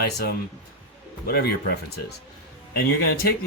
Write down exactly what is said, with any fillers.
buy some, whatever your preference is. And you're going to take